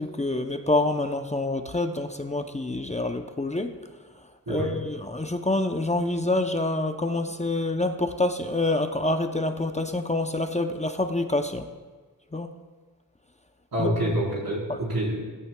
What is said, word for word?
vu que mes parents maintenant sont en retraite, donc c'est moi qui gère le projet. Euh, Ouais. je, con- j'envisage à commencer l'importation, euh, à co- arrêter l'importation et commencer la, fia- la fabrication. Tu vois? Ah, ok, donc, euh, ok.